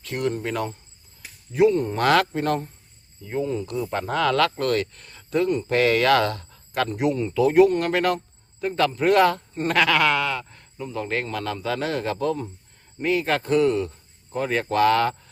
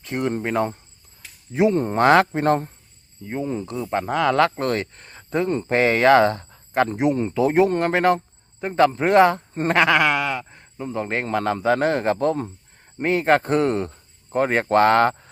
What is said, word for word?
ชื้นพี่น้องยุ่งมากพี่น้องยุ่งคือปัญหาหลักเลยถึงแพร่ยากันยุ่งตัวยุ่งนะพี่น้องถึงทำเพื่อนะนุ่มทองแดงมานำเสนอกับผมนี่ก็คือก็เรียกว่า